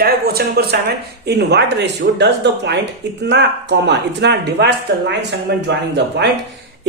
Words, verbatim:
question number seven, in what ratio does the point इतना comma इतना divides the line segment joining the point